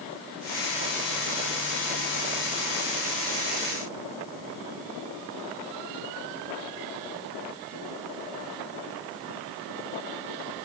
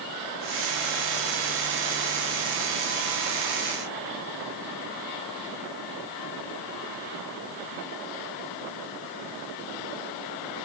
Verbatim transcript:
(no speech)